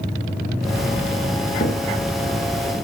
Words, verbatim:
(no speech)